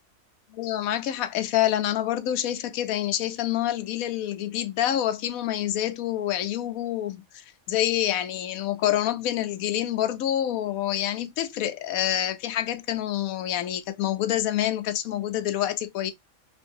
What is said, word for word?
أيوه معاكِ حق فعلًا، أنا برضه شايفة كده، يعني شايفة إن هو الجيل الجديد ده هو فيه مميزاته وعيوبه، زي يعني المقارنات بين الجيلين برضه يعني بتفرق، آآ في حاجات كانوا يعني كانت موجودة زمان ما كانتش موجودة دلوقتي كوي